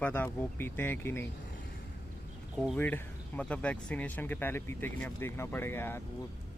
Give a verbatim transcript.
पता वो पीते हैं कि नहीं, कोविड मतलब वैक्सीनेशन के पहले पीते कि नहीं अब देखना पड़ेगा यार। वो